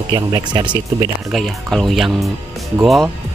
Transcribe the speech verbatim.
Yang Black Series itu beda harga ya. Kalau yang Gold